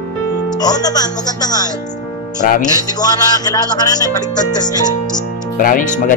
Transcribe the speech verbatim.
Oo naman, maganda nga. Promise? Eh, hindi ko nga nakakilala ka na eh, baliktad kasi. Promise, maganda.